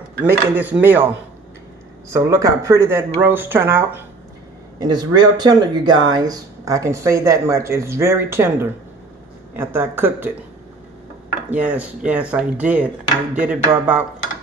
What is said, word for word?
making this meal. So look how pretty that roast turned out. And it's real tender, you guys. I can say that much. It's very tender after I cooked it. Yes, yes, I did. I did it for about